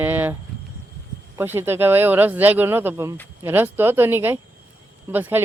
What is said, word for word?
પછી તો કાંઈ એવો રસ જાગ્યો નહોતો, પણ રસ તો હતો નહીં કાંઈ, બસ ખાલી